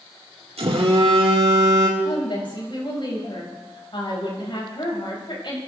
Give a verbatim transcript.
Come, Betsy, we will leave her. I wouldn't have her heart for anything.